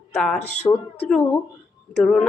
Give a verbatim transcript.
তার শত্রু দ্রোণ